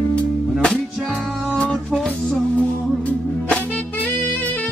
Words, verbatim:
when I reach out for someone.